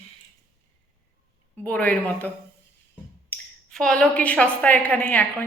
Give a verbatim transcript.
বড়ইয়ের মতো। ফলও কি সস্তা এখানে এখন